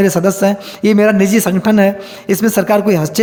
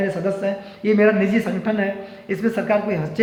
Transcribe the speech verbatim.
मेरे सदस्य हैं, ये मेरा निजी संगठन है, इसमें सरकार कोई हस्तक्षेप